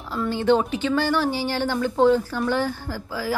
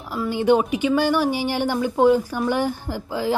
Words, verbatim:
ഇത് ഒട്ടിക്കുമ്പോൾ എന്ന് പറഞ്ഞു കഴിഞ്ഞാൽ നമ്മളിപ്പോൾ നമ്മൾ